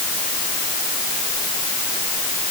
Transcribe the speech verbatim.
(no speech)